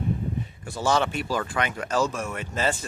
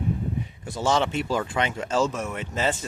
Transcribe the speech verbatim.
because a lot of people are trying to elbow it, and that's